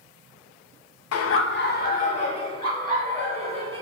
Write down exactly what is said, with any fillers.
(no speech)